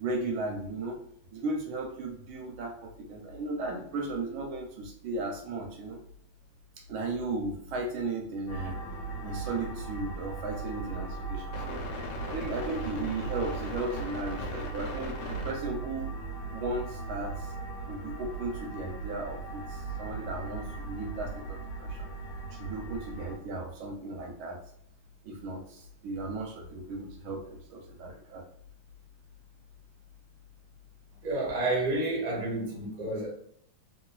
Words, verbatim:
regularly, you know, it's going to help you build that confidence. And you know that depression is not going to stay as much, you know, than you fighting it in uh, in solitude or fighting it in isolation. So I think I think it, it helps. It helps in that respect. But I think the person who wants that will be open to the idea of it. Somebody that wants to leave that state of depression should be open to the idea of something like that. If not, they are not sure they will be able to help themselves in that regard. Yeah, I really agree with you because